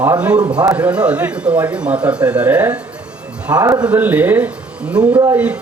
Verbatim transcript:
ಆರ್ನೂರು ಭಾಷೆಗಳನ್ನು ಅಧಿಕೃತವಾಗಿ ಮಾತಾಡ್ತಾ ಇದ್ದಾರೆ. ಭಾರತದಲ್ಲಿ ನೂರ